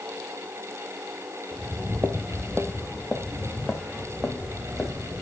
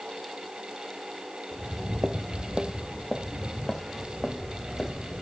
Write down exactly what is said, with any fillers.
(no speech)